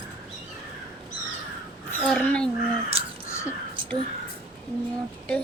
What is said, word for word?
ഒരെണ്ണം ഇങ്ങോട്ട് ഇങ്ങോട്ട്